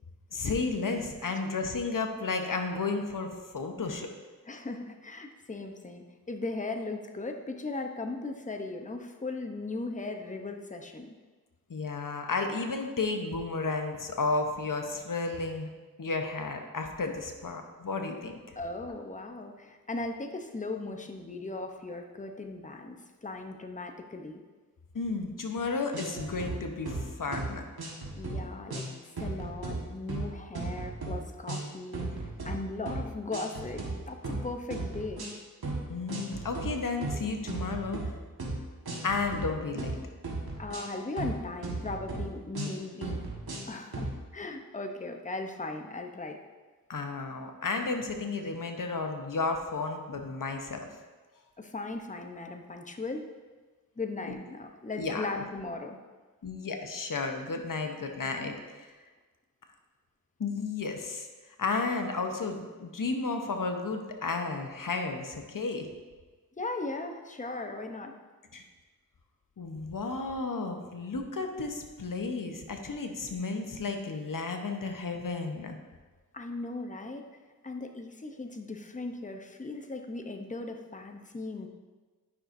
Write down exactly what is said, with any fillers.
Say less, I'm dressing up like I'm going for photo shoot. Same, same. If the hair looks good, picture are compulsory, you know, full new hair reveal session. Yeah, I'll even take boomerangs off your swirling your hair after this spa. What do you think? Oh, wow. And I'll take a slow motion video of your curtain bands flying dramatically. Hmm, tomorrow is going to be fun. Yeah, like salon, new hair plus coffee and lot of gossip. That's a perfect day. Okay, then see you tomorrow. And don't be late. Uh, I'll be on time, probably, maybe. Okay, okay, I'll fine. I'll try. Uh, and I'm setting a reminder on your phone by myself. Fine, fine, madam. Punctual. Good night now. Let's Yeah. glam tomorrow. Yeah, sure. Good night, good night. Yes. And also dream of our good uh, hairs, okay? Yeah, yeah, sure. Why not? Wow, look at this place. Actually, it smells like lavender heaven. I know, right? And the A C hits different here. Feels like we entered a fancy